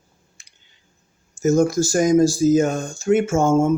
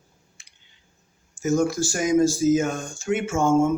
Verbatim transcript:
They look the same as the uh, three-prong one,